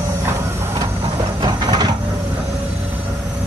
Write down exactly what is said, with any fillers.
(no speech)